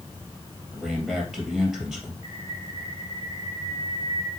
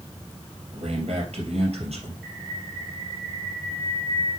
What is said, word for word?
ran back to the entrance.